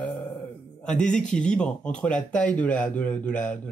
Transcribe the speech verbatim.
euh, un déséquilibre entre la taille de la, de la, de la, de